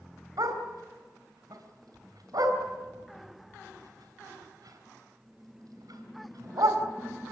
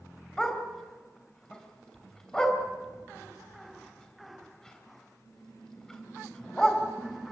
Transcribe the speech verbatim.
(no speech)